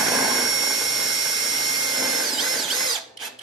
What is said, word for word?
(no speech)